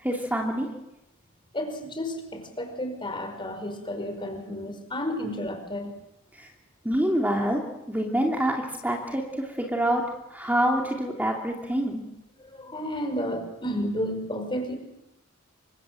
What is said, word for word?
His family? It's just expected that uh, his career continues uninterrupted. Meanwhile, women are expected to figure out how to do everything. And uh, do it perfectly.